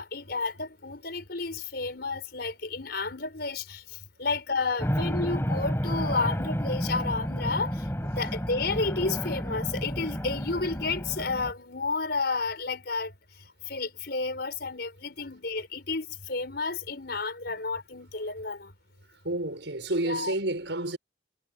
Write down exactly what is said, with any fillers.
It uh, the Pootarekulu is famous like in Andhra Pradesh. Like uh, when you go to Andhra Pradesh or Andhra, the, there it is famous. It is uh, you will get uh, more uh, like uh, fil- flavors and everything there. It is famous in Andhra, not in Telangana. Oh, okay. So you're saying it comes